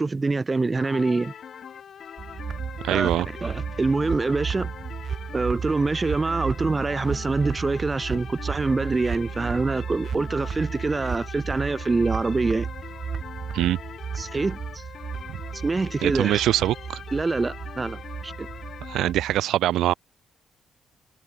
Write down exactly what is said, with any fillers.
شوف الدنيا هتعمل هنعمل ايه. ايوه المهم يا باشا قلت لهم ماشي يا جماعه، قلت لهم هريح بس امدد شويه كده عشان كنت صاحي من بدري يعني، فانا قلت غفلت كده غفلت عينيا في العربيه يعني. امم صحيت سمعت كده لقيتهم ماشي وسابوك؟ لا لا لا لا لا مش كده، دي حاجه اصحابي عملوها